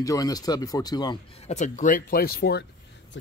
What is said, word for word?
Enjoying this tub before too long. That's a great place for it.